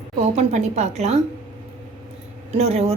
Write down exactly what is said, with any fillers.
Open பண்ணி பார்க்கலாம். இன்னொரு